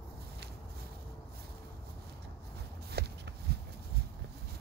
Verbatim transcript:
(no speech)